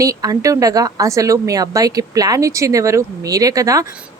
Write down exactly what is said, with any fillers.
అంటుండగా అసలు మీ అబ్బాయికి ప్లాన్ ఇచ్చింది ఎవరు? మీరే కదా,